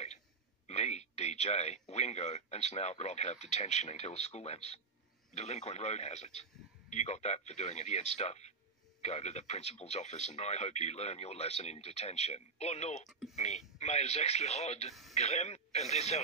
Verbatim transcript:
Me, D J, Wingo, and Snout Rob have detention until school ends. Delinquent Road has it. You got that for doing idiot stuff. Go to the principal's office and I hope you learn your lesson in detention. Oh no, me, Miles Axelrod, Graham, and this